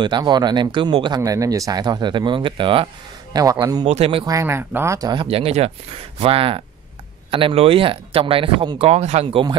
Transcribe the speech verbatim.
mười tám vôn rồi, anh em cứ mua cái thân này anh em về xài thôi, rồi thêm mấy con vít nữa. Hoặc là anh mua thêm mấy khoang nè, đó trời ơi, hấp dẫn nghe chưa. Và anh em lưu ý trong đây nó không có cái thân của